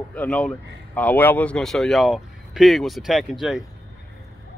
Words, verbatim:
Uh, Nolan. Uh, well, I was going to show y'all Pig was attacking Jay.